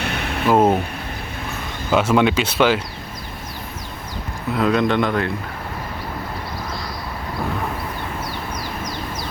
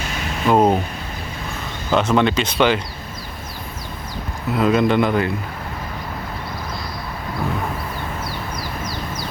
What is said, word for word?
Oo. Kaso manipis pa eh. Maganda na rin.